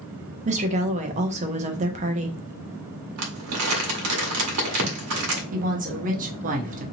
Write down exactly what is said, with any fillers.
Mister Galloway also was of their party. He wants a rich wife to